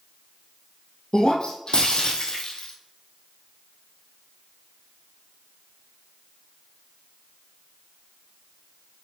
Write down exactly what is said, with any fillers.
Whoops.